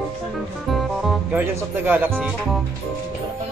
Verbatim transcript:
Guardians of the Galaxy.